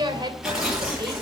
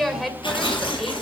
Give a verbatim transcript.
Our head counts for eight